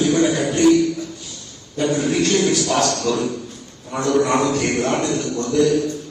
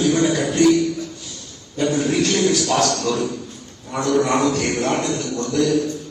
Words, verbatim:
live in a country that will reclaim its past glory. நானூறு நானூத்தி ஐம்பது ஆண்டுகளுக்கு முன்பு